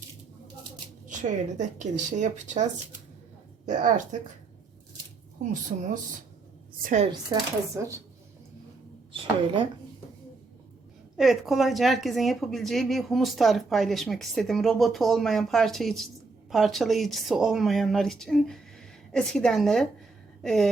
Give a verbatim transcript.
Şöyle denk gelişe yapacağız. Ve artık humusumuz servise hazır. Şöyle. Evet, kolayca herkesin yapabileceği bir humus tarifi paylaşmak istedim. Robotu olmayan, parçayıcı, parçalayıcısı olmayanlar için. Eskiden de e,